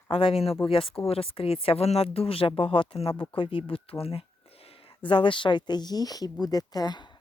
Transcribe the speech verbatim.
але він обов'язково розкриється. Вона дуже багата на бокові бутони. Залишайте їх і будете